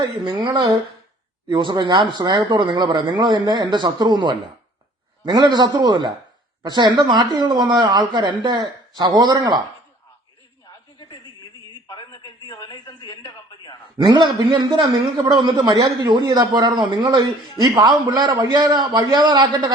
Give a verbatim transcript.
നിങ്ങള് യൂസഫെ, ഞാൻ സ്നേഹത്തോടെ നിങ്ങളെ പറയാം, നിങ്ങൾ എന്റെ എന്റെ ശത്രുവൊന്നുമല്ല, നിങ്ങളെന്റെ ശത്രുവൊന്നുമല്ല. പക്ഷെ എന്റെ നാട്ടിൽ നിന്ന് വന്ന ആൾക്കാർ എന്റെ സഹോദരങ്ങളാ. നിങ്ങളെ പിന്നെ എന്തിനാ നിങ്ങൾക്ക് ഇവിടെ വന്നിട്ട് മര്യാദയ്ക്ക് ജോലി ചെയ്താൽ പോരായിരുന്നോ? നിങ്ങൾ ഈ പാവം പിള്ളേരെ വയ്യാതെ വയ്യാതാരാക്കേണ്ട